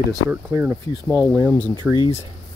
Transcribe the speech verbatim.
To start clearing a few small limbs and trees.